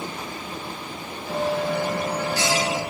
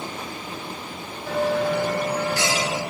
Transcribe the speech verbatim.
(no speech)